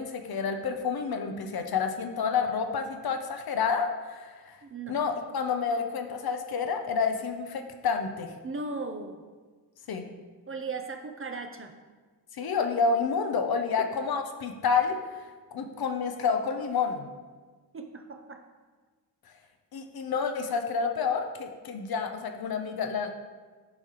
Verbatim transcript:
pensé que era el perfume y me lo empecé a echar así en toda la ropa, así toda exagerada. No, no, y cuando me doy cuenta, ¿sabes qué era? Era desinfectante. No. Sí. Olía esa cucaracha. Sí, olía inmundo, olía como a hospital con, con mezclado con limón. y, y no, ¿y sabes qué era lo peor? Que, que ya, o sea, que una amiga, la,